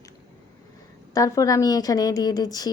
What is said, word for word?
তারপর আমি এখানে দিয়ে দিচ্ছি